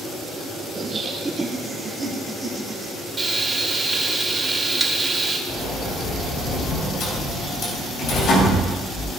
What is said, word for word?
(no speech)